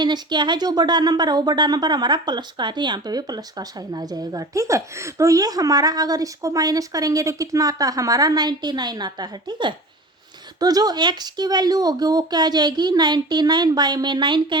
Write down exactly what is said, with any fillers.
Minus क्या है, जो बड़ा नंबर है वो बड़ा नंबर हमारा प्लस का है, तो यहाँ पे भी प्लस का साइन आ जाएगा। ठीक है, तो ये हमारा अगर इसको माइनस करेंगे तो कितना आता है हमारा नाइन्टी नाइन आता है। ठीक है, तो जो x की वैल्यू होगी वो क्या आ जाएगी नाइन्टी नाइन बाई में नाइन